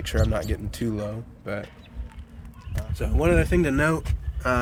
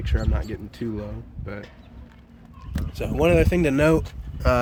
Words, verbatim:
Make sure I'm not getting too low. But so one other thing to note.